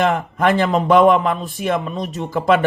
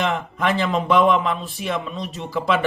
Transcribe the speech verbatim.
hanya membawa manusia menuju kepada